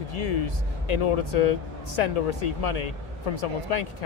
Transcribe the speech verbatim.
could use in order to send or receive money from someone's bank account.